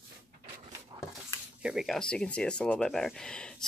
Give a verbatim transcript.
Here we go, so you can see this a little bit better.